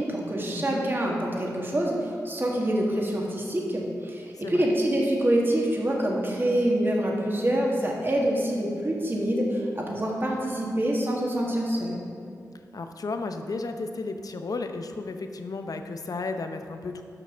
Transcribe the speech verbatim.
pour que chacun apporte quelque chose sans qu'il y ait de pression artistique. Et C'est puis les vrai. petits défis collectifs, tu vois, comme créer une œuvre à plusieurs, ça aide aussi les plus timides à pouvoir participer sans se sentir seul. Alors, tu vois, moi, j'ai déjà testé les petits rôles et je trouve effectivement bah, que ça aide à mettre un peu tout